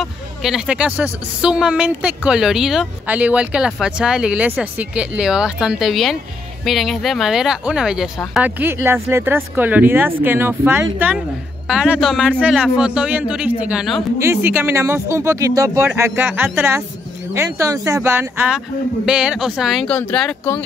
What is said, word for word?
que en este caso es sumamente colorido, al igual que la fachada de la iglesia, así que le va bastante bien. Miren, es de madera, una belleza. Aquí las letras coloridas que nos faltan para tomarse la foto bien turística, ¿no? Y si caminamos un poquito por acá atrás, entonces van a ver o se van a encontrar con